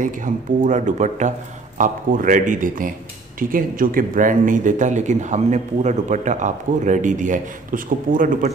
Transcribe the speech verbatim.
कि हम पूरा दुपट्टा आपको रेडी देते हैं, ठीक है, जो कि ब्रांड नहीं देता, लेकिन हमने पूरा दुपट्टा आपको रेडी दिया है। तो उसको पूरा दुपट्टा